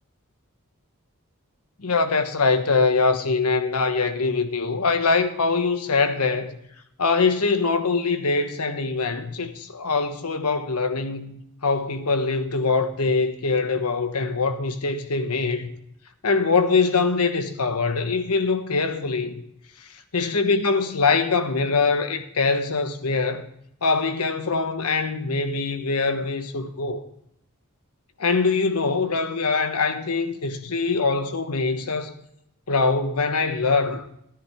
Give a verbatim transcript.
Yeah, that's right, uh, Yasin, and I agree with you. I like how you said that uh, history is not only dates and events, it's also about learning how people lived, what they cared about, and what mistakes they made, and what wisdom they discovered. If we look carefully, history becomes like a mirror. It tells us where uh, we came from and maybe where we should go. And do you know, Ravi, and I think history also makes us proud when I learn